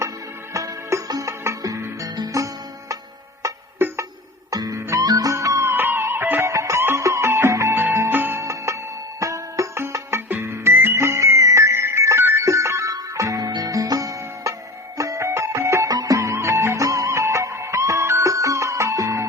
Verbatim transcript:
(no speech)